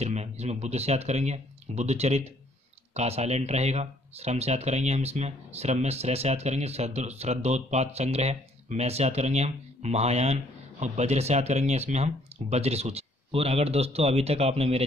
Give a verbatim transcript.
फिर में इसमें बुद्ध से याद करेंगे बुद्ध चरित, का साइलेंट रहेगा। श्रम से याद करेंगे हम, इसमें श्रम में श्रेय से याद करेंगे श्रद्धोत्पाद संग्रह, मैं से याद करेंगे हम महायान, और वज्र से याद करेंगे इसमें हम वज्र सूची। और अगर दोस्तों अभी तक आपने मेरे